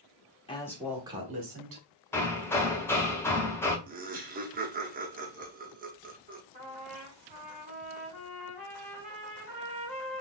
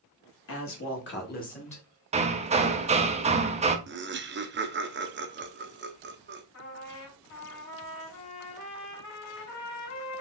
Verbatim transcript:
As Walcott listened.